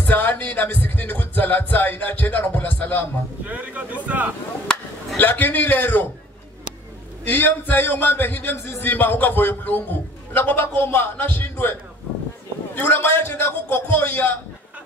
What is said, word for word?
Zani na misikitini kudzala tsai na chenda nombola salama. Jeri kabisa. Lakini lero iyo mtsai umambe hinde mzizima ukavoye mulungu. Na kwaba koma na shindwe. Yule maya chenda kukokoya